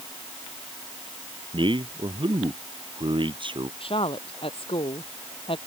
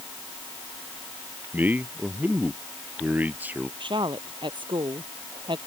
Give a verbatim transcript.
Me or who? Queried Sir Charlotte at school. Have